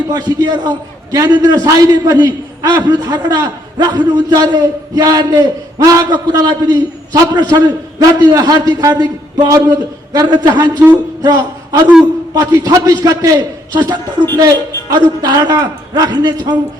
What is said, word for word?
बसिदिएर ज्ञानेन्द्र साईले पनि आफ्नो धारणा राख्नुहुन्छ अरे यहाँहरूले उहाँको कुरालाई पनि संरक्षण गरिदिन हार्दिक हार्दिक म अनुरोध गर्न चाहन्छु र अरू पछि छब्बिस गते सशक्त रूपले अरू धारणा राख्नेछौँ।